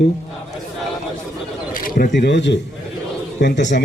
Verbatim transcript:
ప్రతిరోజు కొంత సమయం